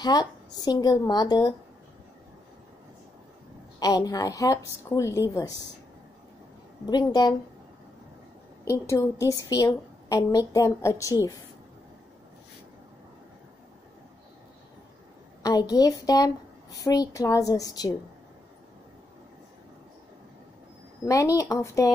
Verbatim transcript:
help single mother and I help school leavers, bring them into this field and make them achieve. I gave them free classes too. Many of them